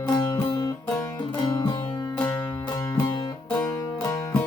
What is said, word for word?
(no speech)